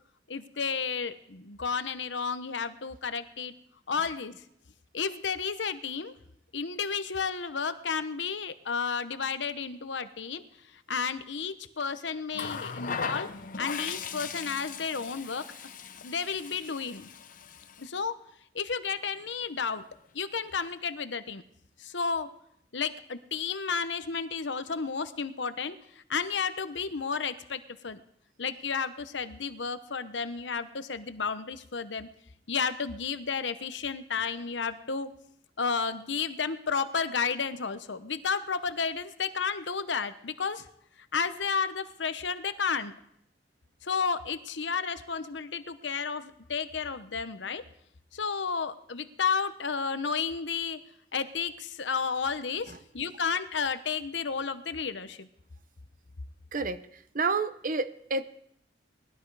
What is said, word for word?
If they gone any wrong, you have to correct it. All this. If there is a team, individual work can be uh, divided into a team, and each person may involve, and each person has their own work they will be doing. So if you get any doubt, you can communicate with the team. So like team management is also most important, and you have to be more respectful. Like you have to set the work for them, you have to set the boundaries for them, you have to give their efficient time, you have to uh, give them proper guidance also. Without proper guidance they can't do that, because as they are the fresher they can't. So it's your responsibility to care of take care of them, right? So without uh, knowing the ethics, uh, all this, you can't uh, take the role of the leadership. Correct. Now, e-